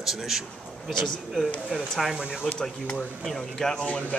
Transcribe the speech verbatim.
That's an issue. Which is uh, at a time when it looked like you were, you know, you got Owen back.